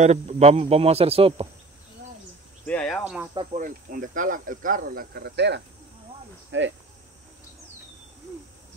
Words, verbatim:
Vamos, vamos a hacer sopa. Sí, allá vamos a estar por el, donde está la, el carro, la carretera. Sí.